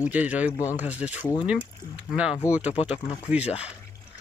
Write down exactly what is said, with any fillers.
Úgy egyre jobban kezdett fújni. Nem volt a pataknak vize.